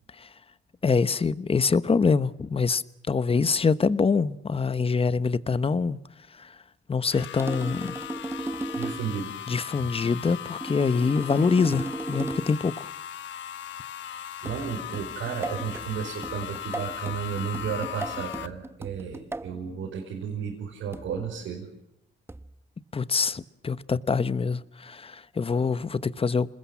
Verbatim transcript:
É, esse, esse é o problema. Mas talvez seja até bom a engenharia militar não, não ser tão Difundido. difundida, porque aí valoriza, mesmo porque tem pouco. Mano, eu- cara, a gente conversou tanto aqui bacana e eu nem vi a hora passar, cara. É, eu vou ter que dormir porque eu acordo cedo. Putz, pior que tá tarde mesmo. Eu vou, vou ter que fazer